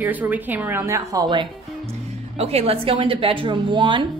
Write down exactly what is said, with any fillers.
Here's where we came around that hallway. Okay, let's go into bedroom one.